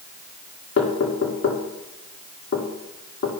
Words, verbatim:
(no speech)